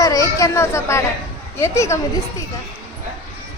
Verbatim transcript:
एक्क्याण्णवचा पाडा येते का मी दिसते का?